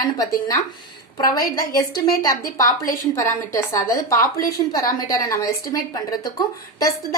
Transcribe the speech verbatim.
பார்த்தீங்கன்னா provide the estimate of the population parameters. அதாவது population parameter நம்ம estimate பண்றதுக்கும் test the